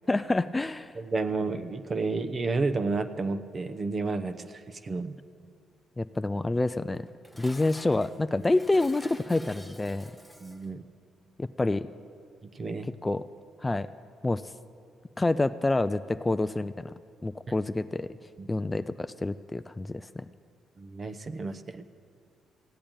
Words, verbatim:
全然もう、これ言われるともなって思って、全然言わなくなっちゃったんですけど。やっぱでもあれですよね。ビジネス書は、なんか大体同じこと書いてあるんで、うん、やっぱり、ね、結構、はい。もう、書いてあったら絶対行動するみたいな、もう心づけて読んだりとかしてるっていう感じですね。ないっすね、マジで。